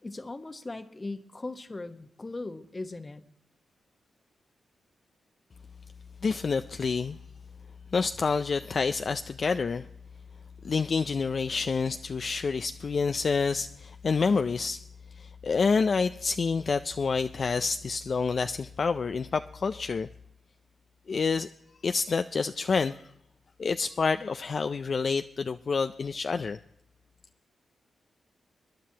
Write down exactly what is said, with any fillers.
It's almost like a cultural glue, isn't it? Definitely, nostalgia ties us together, linking generations through shared experiences and memories. And I think that's why it has this long lasting power in pop culture. Is it's not just a trend, it's part of how we relate to the world and each other.